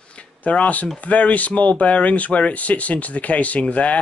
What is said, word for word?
There are some very small bearings where it sits into the casing there.